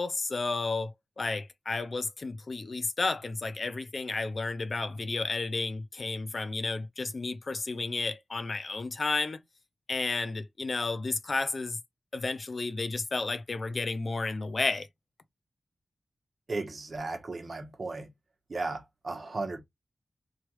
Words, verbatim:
So, like, I was completely stuck, and it's like everything I learned about video editing came from, you know, just me pursuing it on my own time, and, you know, these classes, eventually, they just felt like they were getting more in the way. Exactly my point. Yeah, a hundred